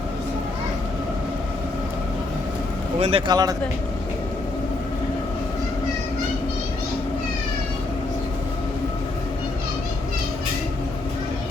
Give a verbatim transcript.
ওখান থেকে কালারটা